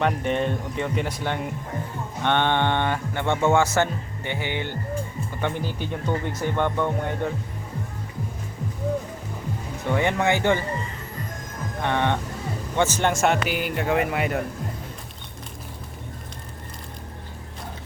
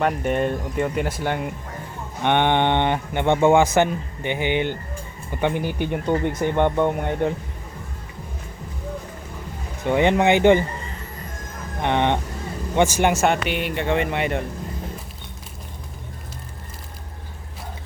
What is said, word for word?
Dahil unti-unti na silang uh, nababawasan dahil contaminated yung tubig sa ibabaw mga idol. So ayan mga idol, uh, watch lang sa ating gagawin mga idol.